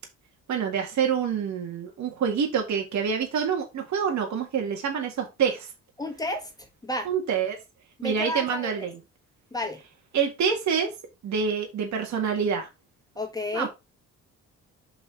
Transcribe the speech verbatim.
bueno, de hacer un, un jueguito que, que había visto. No, no, juego no, ¿cómo es que le llaman esos test? ¿Un test? Va. Un test. Mira, ahí te mando el link. Vale. El test es de, de personalidad. Ok. Ah.